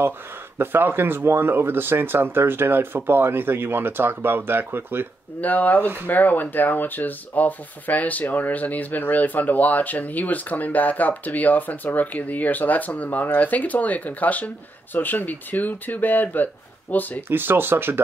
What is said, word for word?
The Falcons won over the Saints on Thursday Night Football. Anything you want to talk about with that quickly? No, Alvin Kamara went down, which is awful for fantasy owners, and he's been really fun to watch. And he was coming back up to be Offensive Rookie of the Year, so that's something to monitor. I think it's only a concussion, so it shouldn't be too, too bad, but we'll see. He's still such a